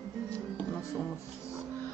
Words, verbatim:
Nós somos